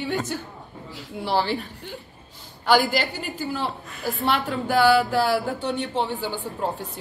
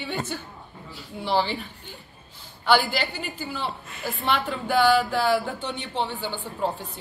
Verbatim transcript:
već novina. Ali definitivno smatram da, da, da to nije povezano sa profesijom.